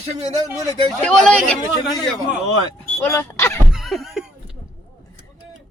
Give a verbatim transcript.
ရှင်မြင်တဲ့နွေးလေးတဲ့ရှင်ဘောလို့ဘောလို့